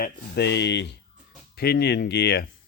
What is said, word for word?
at the pinion gear.